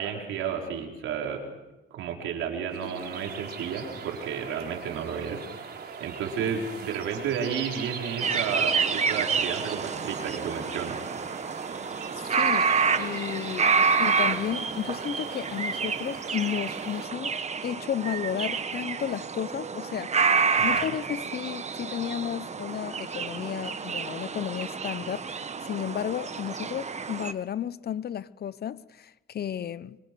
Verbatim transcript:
hayan criado así, o sea, como que la vida no, no es sencilla, porque realmente no lo es. Entonces, de repente de ahí viene esa, esa crianza como estricta que tú mencionas. Sí, y, y también yo siento que a nosotros nos, nos han hecho valorar tanto las cosas, o sea, muchas veces sí, sí teníamos una economía, bueno, una economía estándar, sin embargo, nosotros valoramos tanto las cosas que